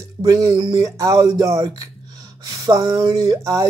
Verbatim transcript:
bringing me out of the dark. Finally, I